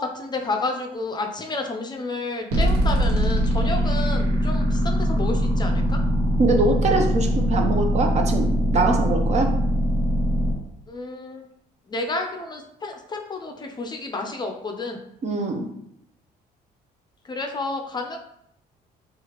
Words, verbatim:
같은 데 가 가지고 아침이랑 점심을 때운다면은 저녁은 좀 비싼 데서 먹을 수 있지 않을까? 근데 너 호텔에서 조식 뷔페 안 먹을 거야? 아침 나가서 먹을 거야? 음, 내가 알기로는 스탠 스탠포드 호텔 조식이 맛이가 없거든. 음. 그래서 가능